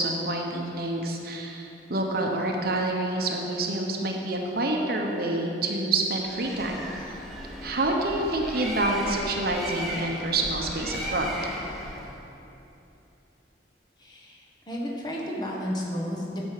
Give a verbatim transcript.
on quiet evenings. Local art galleries or museums might be a quieter way to spend free time. How do you think you'd balance socializing and personal space abroad? I would try to balance both. Dep-